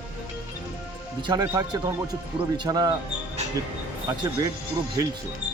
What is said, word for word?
বিছানায় থাকছে তখন বলছে পুরো বিছানা আছে বেড পুরো ঘেলছে।